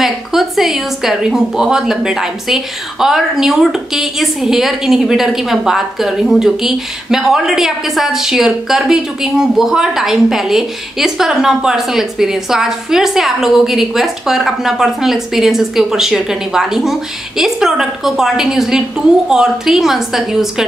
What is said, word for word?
मैं खुद से यूज कर रही हूँ बहुत लंबे टाइम से, और न्यूड के इस हेयर इनहिबिटर की मैं बात कर रही हूँ जो कि मैं ऑलरेडी आपके साथ शेयर कर भी चुकी हूँ बहुत टाइम पहले इस पर अपना पर्सनल एक्सपीरियंस। तो आज फिर से आप लोगों की रिक्वेस्ट पर अपना पर्सनल एक्सपीरियंस इसके ऊपर शेयर करने वाली हूँ। इस प्रोडक्ट को कॉन्टिन्यूसली टू और थ्री मंथ्स तक यूज कर